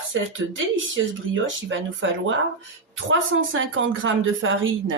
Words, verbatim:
Cette délicieuse brioche, il va nous falloir trois cent cinquante grammes de farine,